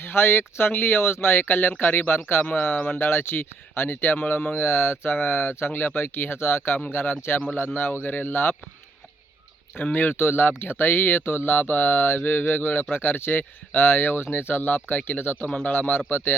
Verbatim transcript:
हा एक चांगली योजना आहे कल्याणकारी बांधकाम मंडळाची आणि त्यामुळं मग चा चांगल्यापैकी ह्याचा कामगारांच्या मुलांना वगैरे लाभ मिळतो, लाभ घेताही येतो. लाभ वे वेगवेगळ्या प्रकारचे योजनेचा लाभ काय केला जातो मंडळामार्फत.